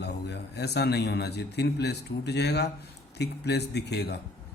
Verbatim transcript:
हो गया, ऐसा नहीं होना चाहिए। थिन प्लेट टूट जाएगा, थिक प्लेट दिखेगा।